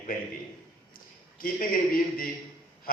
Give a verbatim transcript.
well-being. Keeping in view the